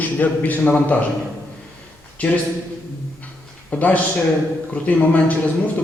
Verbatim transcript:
що йде більше навантаження. Через подальше крутий момент через муфту